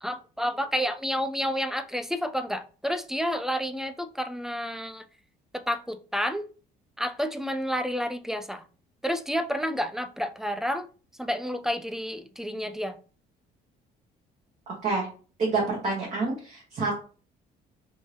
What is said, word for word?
ap- apa kayak miau-miau yang agresif apa enggak? Terus dia larinya itu karena ketakutan atau cuman lari-lari biasa? Terus dia pernah nggak nabrak barang sampai melukai diri dirinya dia? Oke, tiga pertanyaan. Satu,